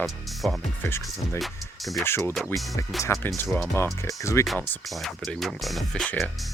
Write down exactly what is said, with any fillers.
farming fish, because then they can be assured that we they can tap into our market, because we can't supply everybody. We haven't got enough fish here.